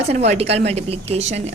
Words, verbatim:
and vertical multiplication.